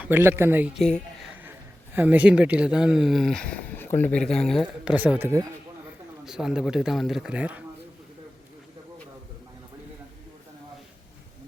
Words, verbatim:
வெள்ளத்தன்னைக்கு machine பெட்டியில் தான் கொண்டு போயிருக்காங்க பிரசவத்துக்கு. ஸோ அந்த வீட்டுக்கு தான் வந்திருக்கிறார்.